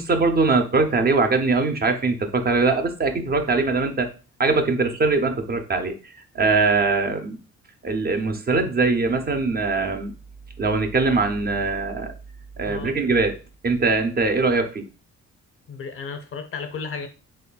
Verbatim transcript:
بص برضه انا اتفرجت عليه وعجبني قوي، مش عارف انت اتفرجت عليه ولا لا، بس اكيد اتفرجت عليه ما دام انت عجبك انترستيلر يبقى انت اتفرجت عليه. آه المسلسلات زي مثلا آه لو هنتكلم عن آه آه اه بريكنج باد، انت انت ايه رايك فيه؟ بر- انا اتفرجت على كل حاجه.